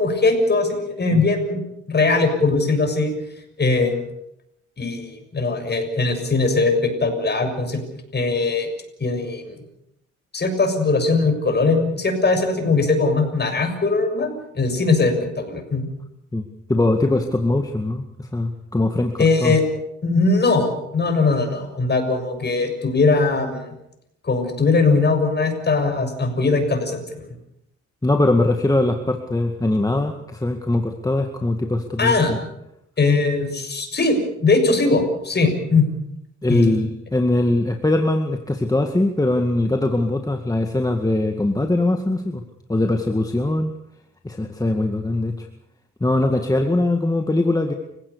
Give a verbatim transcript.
gestos así, eh, bien reales, por decirlo así. Eh, y bueno, eh, en el cine se ve espectacular, con eh, y, y cierta saturación en el color, en ciertas escenas así como que se ve como más naranjo, normal. En el cine se ve espectacular. Sí, tipo, tipo stop motion, ¿no? O sea, como frame eh, no, no, no, no, no, no. Onda como que estuviera, como que estuviera iluminado con una de estas ampolletas incandescentes. No, pero me refiero a las partes animadas que se ven como cortadas, como tipo stop motion. Ah, eh, sí, de hecho sí, sí. El, en el Spider-Man es casi todo así, pero en El gato con botas las escenas de combate no pasan así, o de persecución, y se, se ve muy bacán de hecho. No, no caché alguna como película que